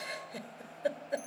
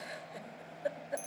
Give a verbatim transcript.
(no speech)